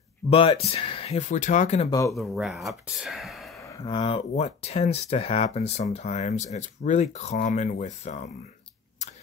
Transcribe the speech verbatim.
But if we're talking about the Wrapped, uh, what tends to happen sometimes, and it's really common with um,